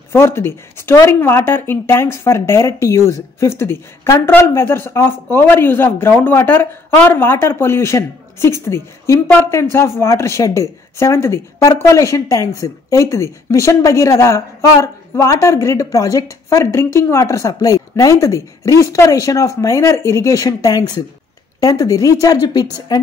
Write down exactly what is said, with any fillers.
Fourthly, storing water in tanks for direct use. Fifthly, control measures of overuse of groundwater or water pollution. Sixthly, importance of watershed. Seventhly, percolation tanks. Eighthly, Mission Bhagiratha or water grid project for drinking water supply. Ninthly, restoration of minor irrigation tanks. Tenthly, recharge pits and